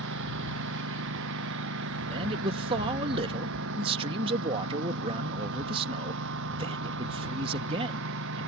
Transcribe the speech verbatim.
And it would thaw a little, and streams of water would run over the snow. Then it would freeze again,